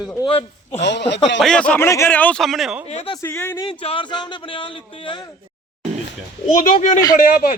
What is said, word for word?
ਓਏ ਭਈਆ ਸਾਹਮਣੇ ਘਰੇ ਆਓ, ਸਾਹਮਣੇ ਆਓ। ਇਹ ਤਾਂ ਸੀਗੇ ਹੀ ਨਹੀਂ, ਚਾਰ ਸਾਹਿਬ ਨੇ ਬਨਿਆਨ ਲਿੱਤੇ ਆ। ਠੀਕ ਹੈ, ਉਦੋਂ ਕਿਉਂ ਨਹੀਂ ਫੜਿਆ ਭਾਜੀ?